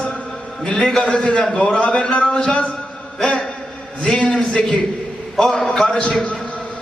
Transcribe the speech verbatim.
Milli Gazete'den doğru haberler alacağız ve zihnimizdeki o karışık